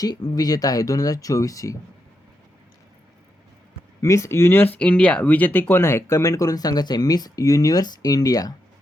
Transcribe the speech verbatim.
ची विजेता आहे दोन हजार चोवीसची. मिस युनिव्हर्स इंडिया विजेते कोण आहे? कमेंट करून सांगायचं आहे. Miss universe India